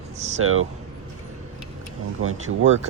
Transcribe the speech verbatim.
So I'm going to work